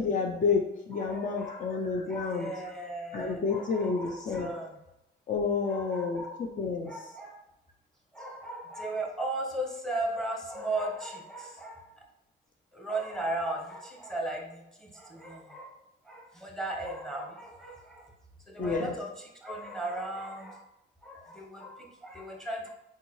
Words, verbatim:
their back, their mouth on the ground and Yes. bathing in the sun. So Oh, chickens. there were also several small chicks running around. The chicks are like the kids to the mother hen now. So there were a lot Yes. of chicks running around. They were pick. They were trying to